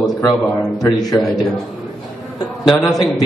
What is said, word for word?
with a crowbar, I'm pretty sure I do. No, nothing